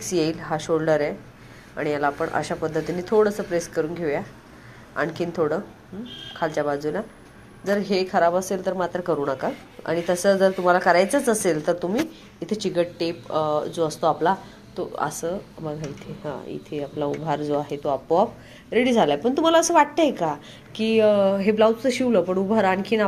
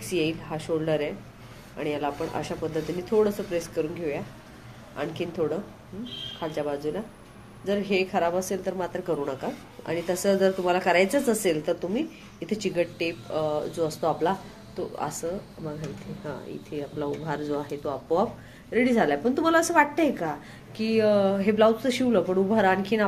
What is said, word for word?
येईल. हा शोल्डर आहे आणि याला आपण अशा पद्धतीने थोडंसं प्रेस करून घेऊया. आणखीन थोडं खालच्या बाजूला. जर हे खराब असेल तर मात्र करू नका. आणि तसं जर तुम्हाला करायचंच असेल तर तुम्ही इथे चिकट टेप जो असतो आपला तो असं बघा इथे, हां इथे आपला उभार जो आहे तो आपोआप रेडी झालाय. पण तुम्हाला असं वाटतंय का की हे ब्लाऊजचं शिवलं पण उभार आणखीन